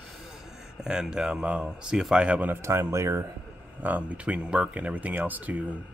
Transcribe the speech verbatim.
and um, I'll see if I have enough time later um, between work and everything else to